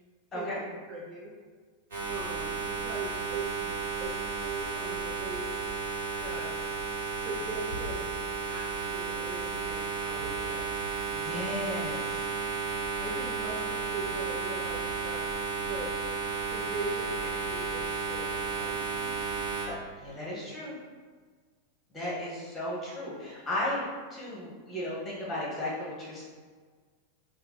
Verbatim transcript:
Okay. Pregnant, um, because as you as you heard from the lady, the prevention actually originates on the chest. Yes. I think most people don't realize that the prevention actually is so important. Yeah, that is true. That is so true. I too, you know, think about exactly what you're